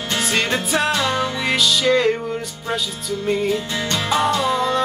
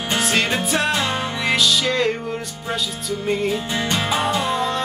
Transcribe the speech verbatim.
See, the time we shared was precious to me. All